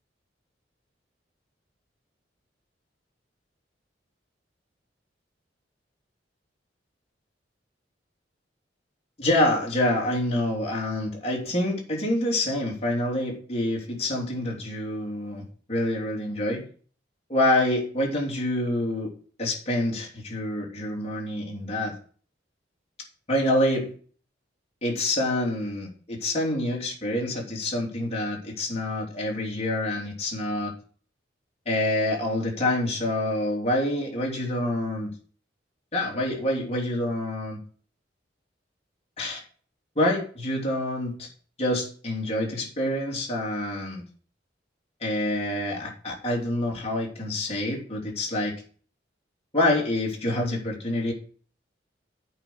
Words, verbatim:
Yeah, yeah, I know, and I think I think the same. Finally, if it's something that you really really enjoy, why why don't you spend your your money in that? Finally, it's an it's a new experience. That it's something that it's not every year and it's not uh, all the time. So why why you don't? Yeah, why why why you don't? Why you don't just enjoy the experience and uh, I, I don't know how I can say it, but it's like why if you have the opportunity